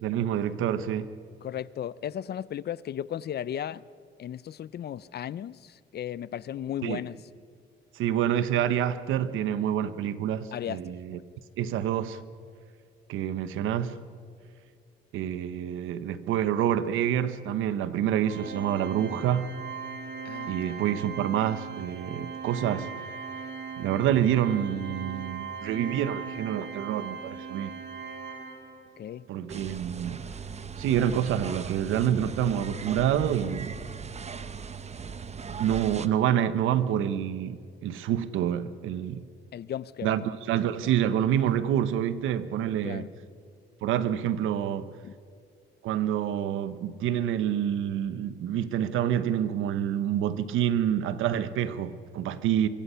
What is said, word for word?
Del mismo director, sí. Correcto. Esas son las películas que yo consideraría en estos últimos años que me parecieron muy Sí. buenas. Sí, bueno, ese Ari Aster tiene muy buenas películas. Ari Aster. eh, esas dos que mencionás. Eh, después Robert Eggers, también la primera que hizo se llamaba La Bruja. Ah, Y después hizo un par más. eh, cosas, la verdad le dieron, revivieron el género de terror, me parece a mí. ok. Porque mm, sí, eran cosas a las que realmente no estamos acostumbrados y no, no van, a- no van por el, el susto, el El jumpscare. darte un salto a la silla con los mismos recursos, ¿viste? Claro. Ponerle, por darte un ejemplo, cuando tienen el, viste, en Estados Unidos tienen como el- un botiquín atrás del espejo, con pastillas.